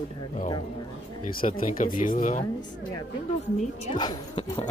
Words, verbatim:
Oh, you said think of you though? Yeah, think of me too.